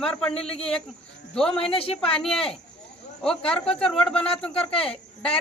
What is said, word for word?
बीमार पड़ने लगी। एक दो महीने से पानी है, वो घर को तो रोड बना तुम करके